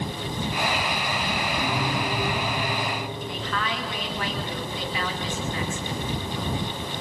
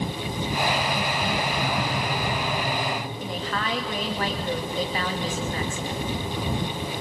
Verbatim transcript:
In a high gray and white group, they found Missus Madison.